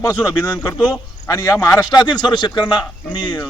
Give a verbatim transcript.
पासून अभिनंदन करतो आणि या महाराष्ट्रातील सर्व शेतकऱ्यांना मी